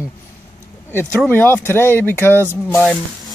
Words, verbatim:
It threw me off today because my